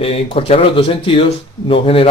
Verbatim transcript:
en cualquiera de los dos sentidos no genera